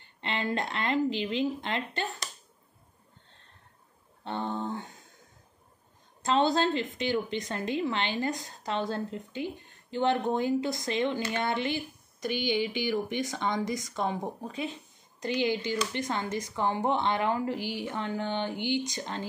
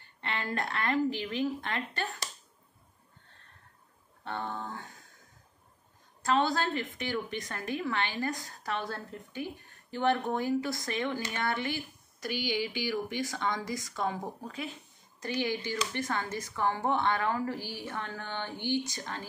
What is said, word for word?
and I am giving at uh, thousand fifty rupees andi, minus thousand fifty. You are going to save nearly three eighty rupees on this combo. Okay, three eighty rupees on this combo, around e on uh, each on